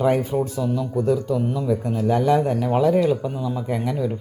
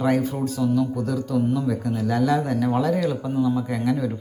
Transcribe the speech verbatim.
Dry fruits ഒന്നും കുതിർത്തൊന്നും വെക്കുന്നില്ല. അല്ലാതെ തന്നെ വളരെ എളുപ്പം നമുക്ക് എങ്ങനെ ഒരു